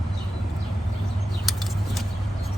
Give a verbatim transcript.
(no speech)